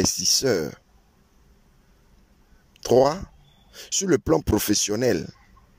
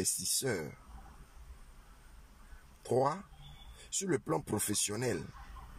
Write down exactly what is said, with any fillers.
investisseurs. Trois, sur le plan professionnel,